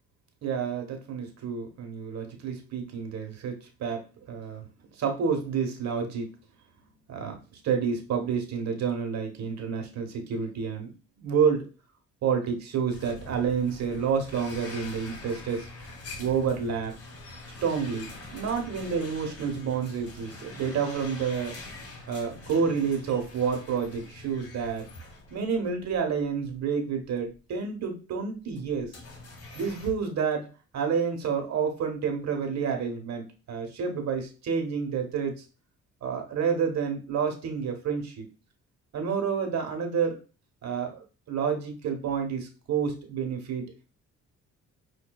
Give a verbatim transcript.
Yeah, that one is true. When you logically speaking, the research pap uh, suppose this logic. Uh, studies published in the journal like International Security and World Politics shows that alliances last longer when the interests overlap strongly, not when the emotional bonds exist. Data from the uh, correlates of war project shows that many military alliances break with uh, ten to twenty years. This proves that alliances are often temporarily arrangement uh, shaped by changing the threats uh, rather than lasting a friendship. And moreover, the another uh, logical point is cost benefit